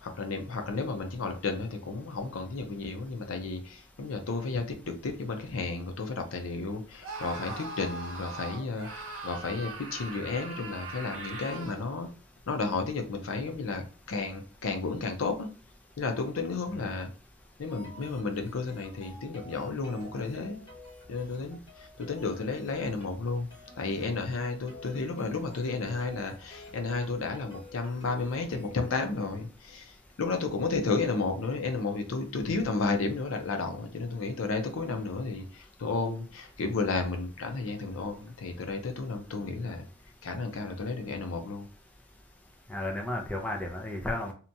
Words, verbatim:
hoặc là niềm hoặc là nếu mà mình chỉ ngồi lập trình thôi thì cũng không cần thí nghiệm nhiều, nhưng mà tại vì giống như là tôi phải giao tiếp trực tiếp với bên khách hàng, rồi tôi phải đọc tài liệu, rồi phải thuyết trình, rồi phải rồi phải pitching dự án, nói chung là phải làm những cái mà nó nó đòi hỏi tiếng Nhật mình phải giống như là càng càng vững càng tốt á. Thế là tôi cũng tính cái hướng là nếu mà nếu mà mình định cư sau này thì tiếng Nhật giỏi luôn là một cái lợi thế, cho nên tôi tính tôi tính được thì lấy lấy N một luôn. Tại vì N hai tôi tôi thi lúc mà lúc mà tôi thi N hai là N hai tôi đã là một trăm ba mươi mấy trên một trăm tám rồi. Lúc đó tôi cũng có thi thử N một nữa, N một thì tôi tôi thiếu tầm vài điểm nữa là là đậu, cho nên tôi nghĩ từ đây tới cuối năm nữa thì tôi ôn, kiểu vừa làm mình trả thời gian thường ôn, thì từ đây tới cuối năm tôi nghĩ là khả năng cao là tôi lấy được N một luôn. À, nếu mà thiếu vài điểm nữa thì chắc là